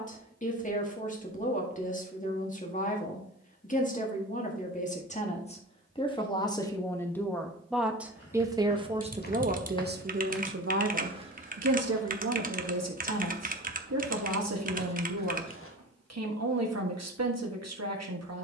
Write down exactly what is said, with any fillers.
if they are forced to blow up discs for their own survival, against every one of their basic tenets, their philosophy won't endure. But if they are forced to blow up discs for their own survival, against every one of their basic tenets, their philosophy won't endure. Came only from expensive extraction processes.